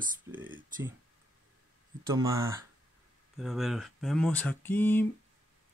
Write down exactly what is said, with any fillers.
Eh, sí, toma, pero a ver, vemos aquí,